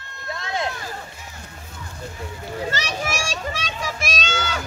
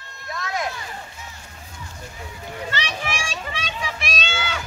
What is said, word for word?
You got it. Come on, Kaylee, come on, Sophia.